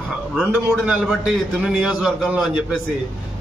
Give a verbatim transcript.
రెండు మూడు నెలలు బట్టి తుని నియోజకవర్గంలో అని చెప్పేసి